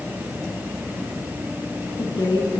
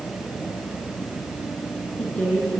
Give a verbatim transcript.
Today